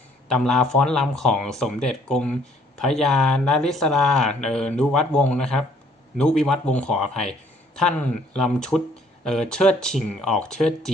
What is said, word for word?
ตำราฟ้อนรำของสมเด็จกรมพระยานริศราเอ่อนุวัฒน์วงศ์นะครับนุวิวัฒน์วงศ์ขออภัยท่านรำชุดเอ่อเชิดฉิงออกเชิดจี